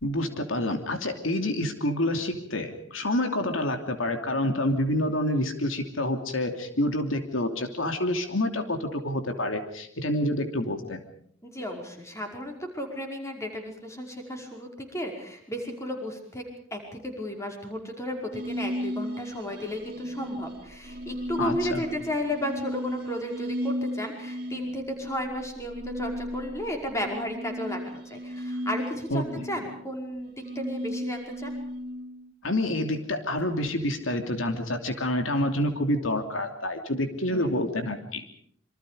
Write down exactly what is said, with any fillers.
বুঝতে পারলাম। আচ্ছা এই যে স্কিলগুলা শিখতে সময় কতটা লাগতে পারে? কারণ তো বিভিন্ন ধরনের স্কিল শিখতে হচ্ছে, YouTube দেখতে হচ্ছে। তো আসলে সময়টা কতটুকু হতে পারে? এটা নিয়ে যদি একটু বলতেন। জি, অবশ্যই। সাধারণত প্রোগ্রামিং আর ডেটা বিশ্লেষণ শেখার শুরুর দিকের বেসিক গুলো বুঝতে এক থেকে দুই মাস ধৈর্য ধরে প্রতিদিন এক থেকে দুই ঘন্টা সময় দিলেই কিন্তু সম্ভব। একটু গভীরে আচ্ছা। যেতে চাইলে বা ছোট কোনো প্রজেক্ট যদি করতে চান, তিন থেকে ছয় মাস নিয়মিত চর্চা করলে এটা ব্যবহারিক কাজেও লাগানো যায়। আরো কিছু জানতে ওকে। চান? কোন দিকটা নিয়ে বেশি জানতে চান? আমি এই দিকটা আরো বেশি বিস্তারিত জানতে চাচ্ছি কারণ এটা আমার জন্য খুবই দরকার। তাই যদি একটু যদি হুম। বলতেন আরকি।